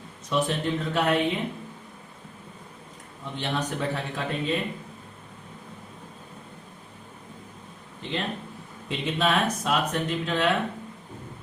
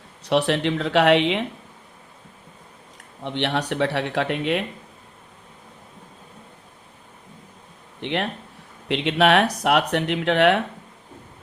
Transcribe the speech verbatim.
छः सेंटीमीटर का है ये। अब यहाँ से बैठा के काटेंगे, ठीक है। फिर कितना है, सात सेंटीमीटर है,